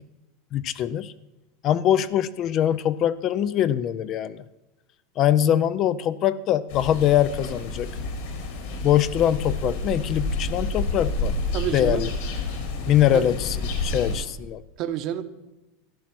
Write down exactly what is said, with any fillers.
güçlenir. Hem boş boş duracağına topraklarımız verimlenir yani. Aynı zamanda o toprak da daha değer kazanacak. Boş duran toprak mı, ekilip biçilen toprak mı? Tabii değerli. Canım. Mineral açısından, şey açısından. Tabii canım.